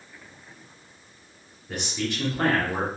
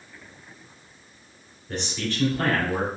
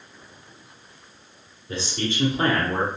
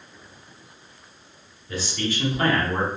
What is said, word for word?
This speech and plan were